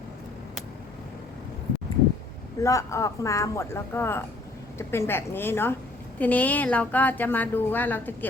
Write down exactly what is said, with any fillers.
เลาะออกมาหมดแล้วก็จะเป็นแบบนี้เนาะทีนี้เราก็จะมาดูว่าเราจะเก็บ